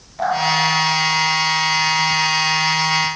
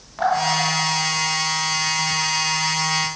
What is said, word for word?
(no speech)